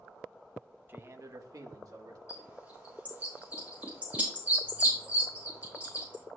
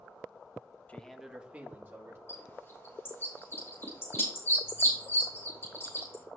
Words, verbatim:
She handed her feelings over.